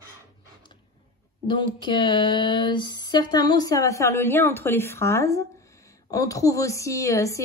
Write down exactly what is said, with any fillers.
Donc, euh, certains mots servent à faire le lien entre les phrases. On trouve aussi euh, ces